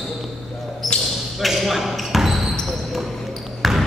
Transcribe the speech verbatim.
First one.